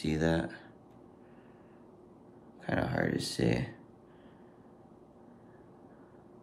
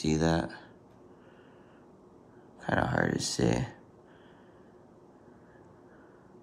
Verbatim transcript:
See that? Kind of hard to see.